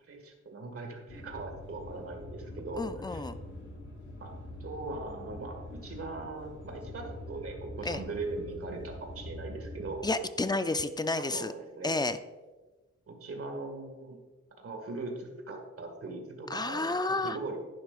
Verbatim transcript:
で、ちょっと何回かね、変わったかわからないんですけど、うんうん。あとは、まあまあ、一番、まあ一番だとね、ここええ。住んでるに行かれたかもしれないですけど、いや、行ってないです、行ってないあ、そうなんです。ですえね。え。一番、あの、フルーツ使ったスイーツとか、かきああ。氷